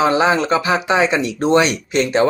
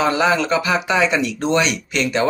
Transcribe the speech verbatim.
ตอนล่างแล้วก็ภาคใต้กันอีกด้วยเพียงแต่ว่า